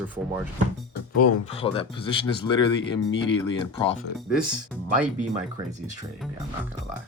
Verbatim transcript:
full margin. Boom, bro, that position is literally immediately in profit. This might be my craziest trading day, I'm not gonna lie.